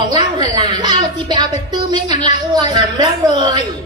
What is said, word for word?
เล่าหันหลังเล่าสิไปเอาไปตื้มให้อย่างละเอ้ยทำแล้วเลย